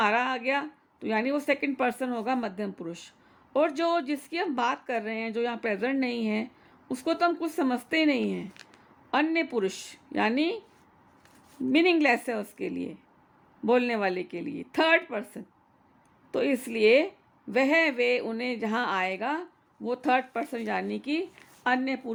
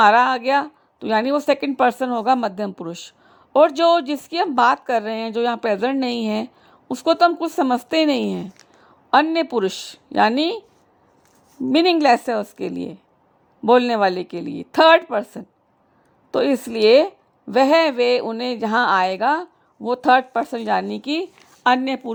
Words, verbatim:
हमारा आ गया, तो यानी वो सेकंड पर्सन होगा मध्यम पुरुष। और जो जिसकी हम बात कर रहे हैं, जो यहाँ प्रेजेंट नहीं है, उसको तो हम कुछ समझते नहीं हैं, अन्य पुरुष, यानी मीनिंगलेस है उसके लिए, बोलने वाले के लिए, थर्ड पर्सन। तो इसलिए वह वे उन्हें जहाँ आएगा वो थर्ड पर्सन यानी कि अन्य पुरुष